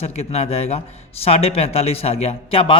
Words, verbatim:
Sir कितना आ जाएगा, साढ़े पैंतालीस आ गया। क्या बात